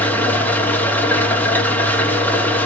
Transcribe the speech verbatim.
(no speech)